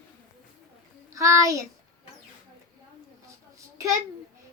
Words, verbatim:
Hayır. Köp